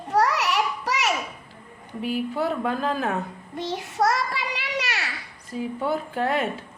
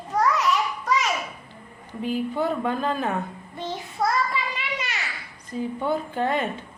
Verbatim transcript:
for apple. B for banana. B for banana. C for cat.